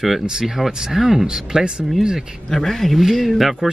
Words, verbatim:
to it and see how it sounds. Play some music. All right, here we go. Now, of course,